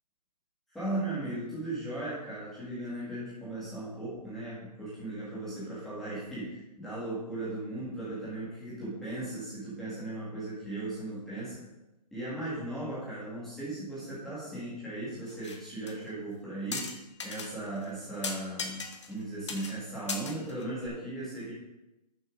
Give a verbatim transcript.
Fala, meu amigo, tudo jóia, cara? Te ligando aí pra gente conversar um pouco, né? Eu costumo ligar pra você pra falar aí da loucura do mundo, pra ver também o que que tu pensa, se tu pensa a mesma coisa que eu, se não pensa. E a mais nova, cara, não sei se você tá ciente aí, se você já chegou por aí, essa, essa, vamos dizer assim, essa onda, pelo menos aqui, eu sei que